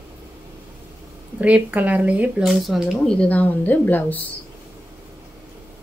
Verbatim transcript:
Grape கலர்லயே blouse வந்துரும். இதுதான் வந்து ப்ளவுஸ்.